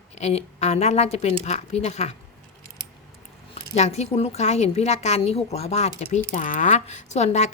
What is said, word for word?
อ่าด้านล่างจะเป็นพระพี่นะคะอย่างที่คุณลูกค้าเห็นพี่ละกันนี่หกร้อยบาทจ้ะพี่จ๋าส่วนรา